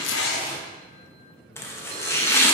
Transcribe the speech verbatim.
(no speech)